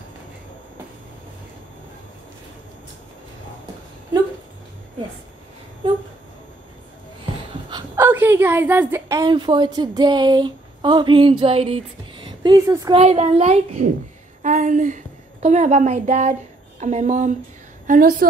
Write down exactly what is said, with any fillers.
Nope. Yes. Nope. Okay guys, that's the end for today. I hope you enjoyed it. Please subscribe and like and comment about my dad and my mom, and also